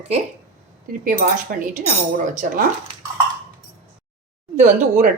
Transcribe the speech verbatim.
Okay, திருப்பி wash பண்ணிவிட்டு நம்ம ஊற வச்சிடலாம். இது வந்து ஊற